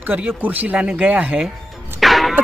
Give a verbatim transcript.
कर ये कुर्सी लाने गया है।